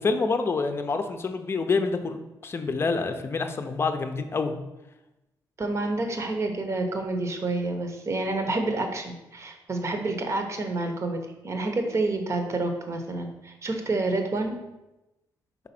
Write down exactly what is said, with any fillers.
فيلم برضه يعني معروف ان سنه كبير وبيعمل ده كله، اقسم بالله لا، الفيلمين احسن من بعض، جامدين قوي. طب ما عندكش حاجة كده كوميدي شوية؟ بس يعني أنا بحب الأكشن، بس بحب الأكشن مع الكوميدي، يعني حاجات زي بتاعة روك مثلا. شفت ريد وان؟